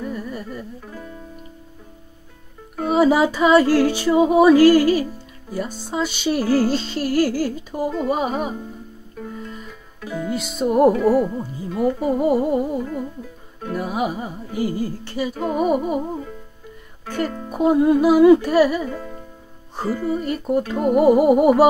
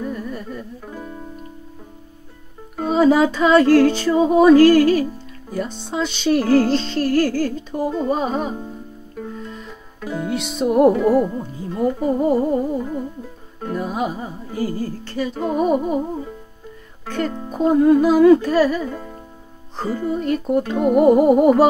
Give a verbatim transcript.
あなた以上に優しい人はいそうにもないけど、結婚なんて古い言葉